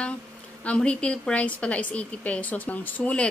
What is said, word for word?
ang um, retail price pala is eighty pesos ng sulit.